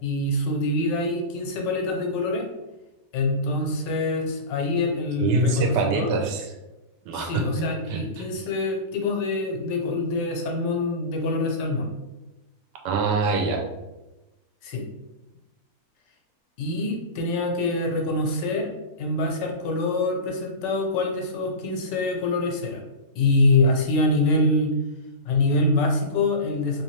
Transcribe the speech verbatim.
y subdivida ahí quince paletas de colores. Entonces ahí el, el Quince reconocedor, paletas. sí, o sea, qui- quince tipos de, de, col- de salmón, de color de salmón. Ah, ya. Sí. Y tenía que reconocer en base al color presentado cuál de esos quince colores era. Y así a nivel, a nivel básico, el,